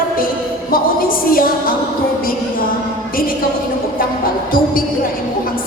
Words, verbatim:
Maunin siya ang tubig nga dili ka mo inom og tambal, tubig ra imong